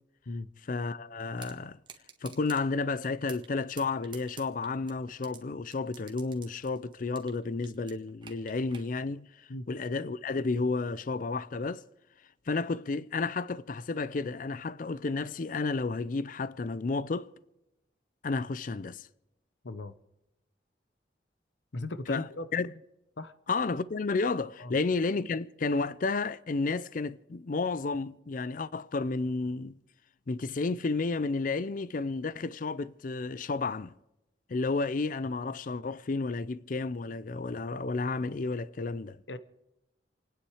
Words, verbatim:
مم. ف فكنا عندنا بقى ساعتها الثلاث شعب اللي هي شعب عامة وشعب وشعبة علوم وشعبة رياضة، ده بالنسبة لل- للعلمي يعني. مم. والأدب والأدبي هو شعبة واحدة بس. فأنا كنت أنا حتى كنت حاسبها كده، أنا حتى قلت لنفسي أنا لو هجيب حتى مجموع طب أنا هخش هندسة. الله. بس انت كنت علم رياضه، فكانت صح؟ اه انا كنت علم رياضه، اه. لاني لاني كان كان وقتها الناس كانت معظم يعني اكتر من من تسعين في المية من العلمي كان داخل شعبة شعبة عامة، اللي هو ايه انا ما اعرفش اروح فين ولا اجيب كام ولا ولا ولا هعمل ايه ولا الكلام ده.